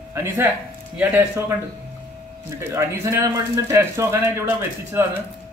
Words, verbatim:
അനീസ ഈ ആ ടേസ്റ്റ് നോക്കണ്ട്. അനീസനെ നമ്മൾ ഇന്ന് ടേസ്റ്റ് നോക്കാനായിട്ട് ഇവിടെ എത്തിച്ചതാണ്.